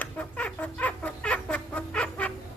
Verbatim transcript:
(no speech)